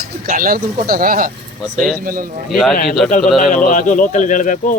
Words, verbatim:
Colour ದುಡ್ಡು ಕೊಟ್ಟಾರ ಮತ್ತೆ ಅದು ಲೋಕಲ್ ಇದೆ ಹೇಳಬೇಕು.